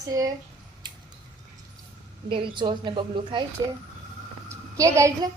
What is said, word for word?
છે devil sauce ને બબલું ખાય છે કે ગાઈડ